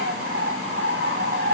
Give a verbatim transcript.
(no speech)